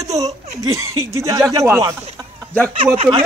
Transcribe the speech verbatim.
Già quattro. Già quattro.